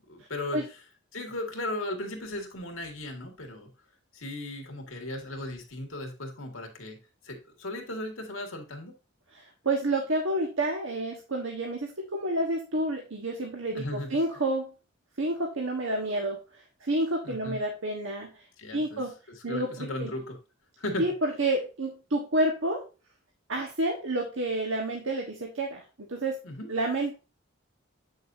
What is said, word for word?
Pero Pues sí, cl claro, al principio sí es como una guía, ¿no? Pero sí, como que harías algo distinto después como para que se solita, solita se vaya soltando. Pues lo que hago ahorita es cuando ella me dice: "Es que, ¿cómo le haces tú?". Y yo siempre le digo: "Finjo, finjo que no me da miedo, finjo que no me Ujú. da pena, Ya, finjo". pues, es Le digo: es un gran "Porque". truco. Sí, porque y tu cuerpo hace lo que la mente le dice que haga. Entonces, Ujú. la men